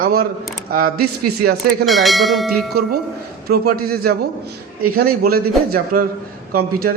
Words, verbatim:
আমার দিস পিসি আছে, এখানে রাইট বাটন ক্লিক করব, প্রপার্টিজে যাব, এখানেই বলে দিবে যে আপনার কম্পিউটারে